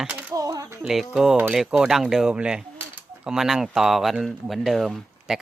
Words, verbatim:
เลโก้ฮะเลโก้เลโก้ดั้งเดิมเลยก็มานั่งต่อกันเหมือนเดิมแต่